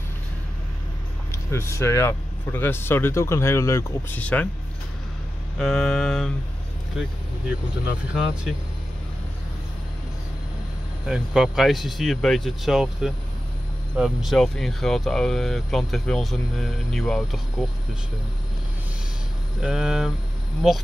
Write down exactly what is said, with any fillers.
Dus uh, ja, voor de rest zou dit ook een hele leuke optie zijn. Uh, kijk, hier komt de navigatie. En qua prijs is die een beetje hetzelfde. We hebben hem zelf ingehaald. De oude klant heeft bij ons een, een nieuwe auto gekocht. Dus, uh, uh, mocht